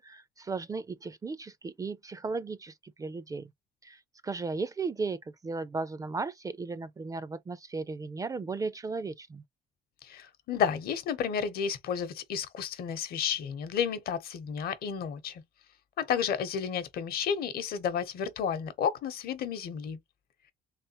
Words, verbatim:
сложны и технически, и психологически для людей. Скажи, а есть ли идеи, как сделать базу на Марсе или, например, в атмосфере Венеры более человечной? Да, есть, например, идея использовать искусственное освещение для имитации дня и ночи, а также озеленять помещения и создавать виртуальные окна с видами Земли.